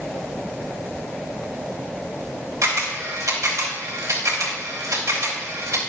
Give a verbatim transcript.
(no speech)